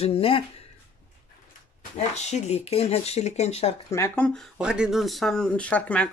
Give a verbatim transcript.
جناه هادشي اللي كاين هادشي اللي كاين شاركت معكم، وغادي نشارك معكم